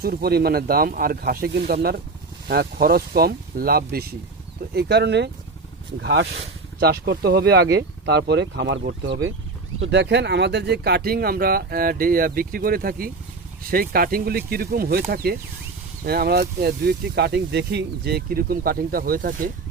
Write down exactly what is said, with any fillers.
প্রচুর পরিমাণে দাম, আর ঘাসে কিন্তু আপনার খরচ কম, লাভ বেশি। তো এই কারণে ঘাস চাষ করতে হবে আগে, তারপরে খামার করতে হবে। তো দেখেন আমাদের যে কাটিং আমরা বিক্রি করে থাকি, সেই কাটিংগুলি কীরকম হয়ে থাকে, আমরা দু একটি কাটিং দেখি যে কীরকম কাটিংটা হয়ে থাকে।